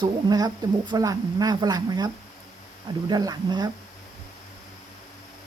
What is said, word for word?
สูงนะครับจมูกฝรั่งหน้าฝรั่งนะครับดูด้านหลังนะครับ